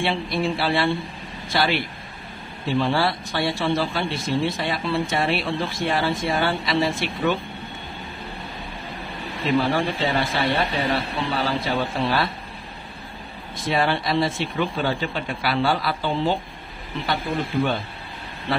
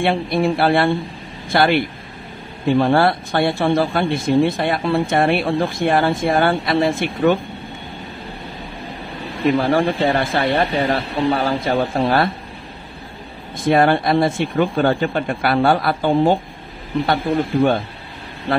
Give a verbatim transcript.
Yang ingin kalian cari, dimana saya contohkan di sini, saya akan mencari untuk siaran-siaran M N C Group, dimana untuk daerah saya, daerah Pemalang, Jawa Tengah, siaran M N C Group berada pada kanal atau M U K empat puluh dua.